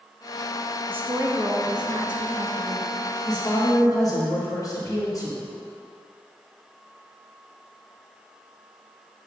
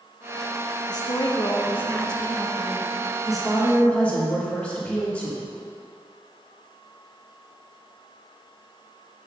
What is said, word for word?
The story world was not to be calculated. His father and cousin were first appealed to.